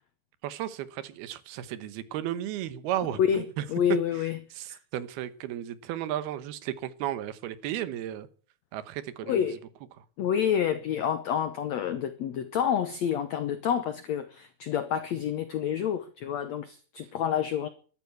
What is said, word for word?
Franchement, c'est pratique. Et surtout, ça fait des économies. Waouh! Oui, oui, oui, oui. Ça me fait économiser tellement d'argent. Juste les contenants, il faut les payer, mais euh, après, t'économises Oui, beaucoup, quoi. oui, et puis en, en temps de, de- de temps aussi, en termes de temps, parce que tu dois pas cuisiner tous les jours, tu vois. Donc, tu te prends la journée.